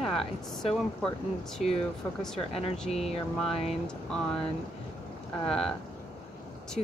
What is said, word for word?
Yeah, it's so important to focus your energy, your mind on uh,